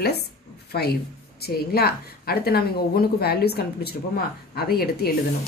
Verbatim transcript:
plus five சரிங்களா அடுத்து நாம இங்க ஒவ்வொண்ணுக்கு values கண்டுபிடிச்சிருப்போமா அதை எடுத்து எழுதணும்